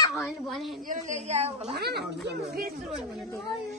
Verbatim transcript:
on one hand.